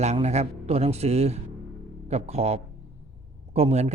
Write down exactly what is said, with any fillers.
หลังนะครับตัวหนังสือกับขอบก็เหมือนกัน